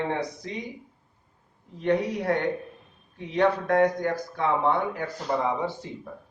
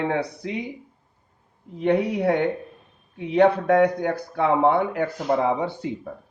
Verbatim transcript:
Minus सी, यही है कि एफ डैश एक्स का मान एक्स बराबर सी पर।